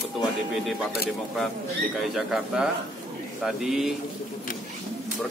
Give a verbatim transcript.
Ketua D P D Partai Demokrat D K I Jakarta tadi